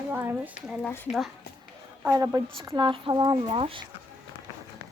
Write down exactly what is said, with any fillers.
varmış. Neler şurada arabacıklar falan var.